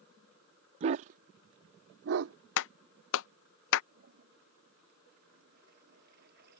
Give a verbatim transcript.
(no speech)